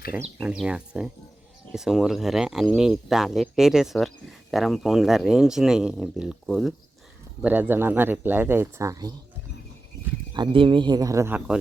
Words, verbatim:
आणि हे असं आहे, हे समोर घर आहे आणि मी इथं आले टेरेसवर कारण फोनला रेंज नाही आहे बिलकुल. बऱ्याच जणांना रिप्लाय द्यायचा आहे. आधी मी हे घर दाखवलं